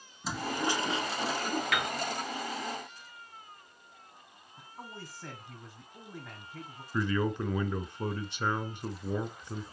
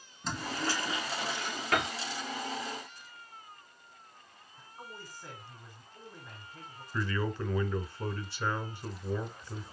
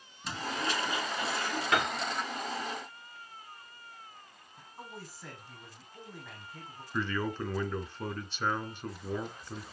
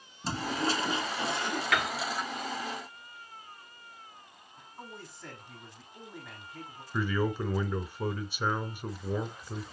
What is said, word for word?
Through the open window floated sounds of warmth and